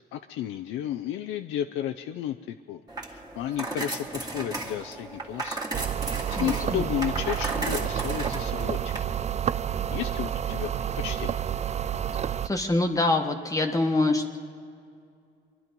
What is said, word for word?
Актинидию или декоративную тыкву. Они хорошо подходят для средней полосы. С них удобно начать, чтобы освоиться с экзотикой. Есть ли вот у тебя предпочтение? Слушай, ну да, вот я думаю, что